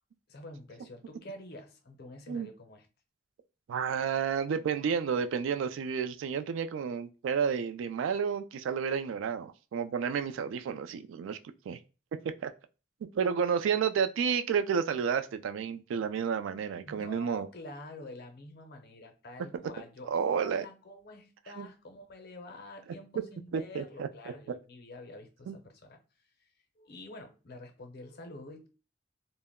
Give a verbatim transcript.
Esa fue mi impresión. ¿Tú qué harías ante un escenario como este? Ah, dependiendo, dependiendo. Si el señor tenía como cara de, de malo, quizá lo hubiera ignorado. Como ponerme mis audífonos y no escuché. Pero conociéndote a ti, creo que lo saludaste también de la misma manera y con el No, mismo claro, de la misma manera, tal cual. Yo, hola. hola, ¿cómo estás? ¿Cómo me le va? Tiempo sin verlo. Claro, yo en mi vida había visto a esa persona. Y bueno, le respondí el saludo y